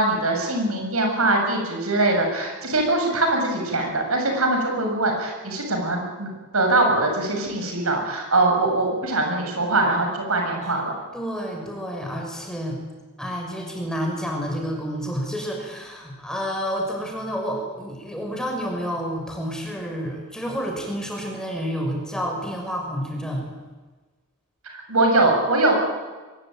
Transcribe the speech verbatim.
你的姓名、电话、地址之类的，这些都是他们自己填的，但是他们就会问你是怎么得到我的这些信息的？呃，我我不想跟你说话，然后你就挂电话了。对对，而且，哎，这挺难讲的这个工作，就是，呃，怎么说呢？我你我不知道你有没有同事，就是或者听说身边的人有个叫电话恐惧症。我有，我有